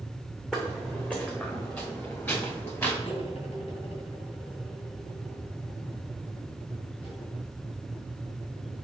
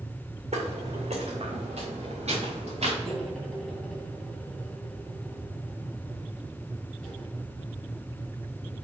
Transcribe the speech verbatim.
(no speech)